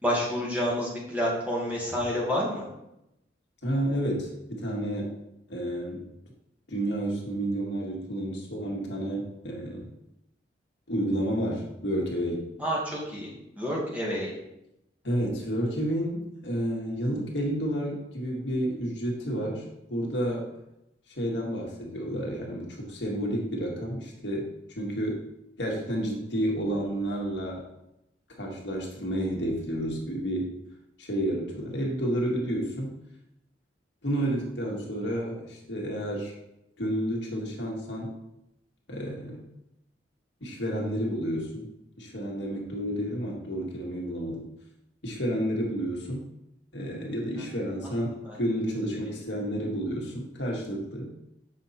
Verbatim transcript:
Başvuracağımız bir platform vesaire var mı? Ha, evet, bir tane e, dünya üstünde milyonlarca kullanıcısı olan bir tane e, uygulama var. Workaway. Aa, çok iyi. Workaway. Evet, Workaway'in e, yıllık elli dolar gibi bir ücreti var. Burada şeyden bahsediyorlar, yani bu çok sembolik bir rakam işte, çünkü gerçekten ciddi olanlarla karşılaştırmayı hedefliyoruz gibi bir şey yaratıyorlar. elli doları ödüyorsun. Bunu ödedikten sonra işte eğer gönüllü çalışansan e, işverenleri buluyorsun. İşveren demek doğru değil ama doğru kelimeyi bulamadım. İşverenleri buluyorsun. E, ya da Hı hı, işverensen anladım, ben de gönüllü çalışmak isteyenleri buluyorsun. Karşılıklı